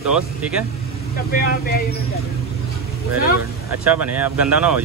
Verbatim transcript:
दोस्त, ठीक है। वेरी गुड, अच्छा बने, आप गंदा ना हो।